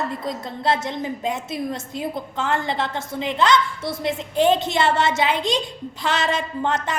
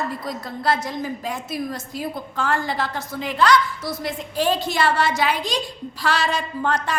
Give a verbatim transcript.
भी कोई गंगा जल में बहती हुई हस्तियों को कान लगाकर सुनेगा तो उसमें से एक ही आवाज आएगी, भारत माता